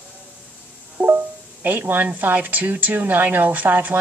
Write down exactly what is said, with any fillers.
eight one five two two nine zero five one